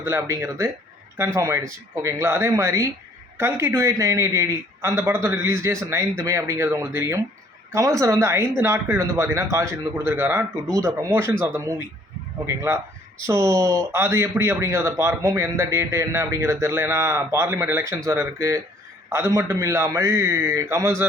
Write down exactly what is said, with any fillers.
அப்படிங்கிறது கன்ஃபார்ம் ஆகிடுச்சு. ஓகேங்களா. அதே மாதிரி கல்கி டூ எயிட் நைன் எயிட் ஏடி அந்த படத்தோட ரிலீஸ் டேஸ் நைன்த் மே அப்படிங்கிறது உங்களுக்கு தெரியும். கமல் சார் வந்து ஐந்து நாட்கள் வந்து பார்த்தீங்கன்னா கால் ஷீட் வந்து கொடுத்துருக்காராம் to two the promotions of the movie. ஓகேங்களா. ஸோ அது எப்படி அப்படிங்கிறத பார்ப்போம். எந்த டேட்டு என்ன அப்படிங்கிறது தெரில. ஏன்னா பார்லிமெண்ட் எலெக்ஷன்ஸ் வேறு இருக்குது. அது மட்டும் இல்லாமல் கமல் சார்